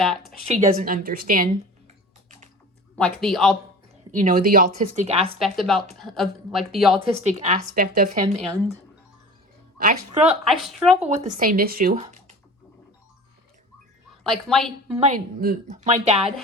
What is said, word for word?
that she doesn't understand, like the all, you know, the autistic aspect about of like the autistic aspect of him, and I struggle. I struggle with the same issue. Like my my my dad